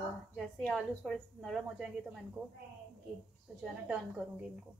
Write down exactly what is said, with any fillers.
जैसे आलू थोड़े से नरम हो जाएंगे तो मैं इनको कि तो जो है ना टर्न करूँगी इनको।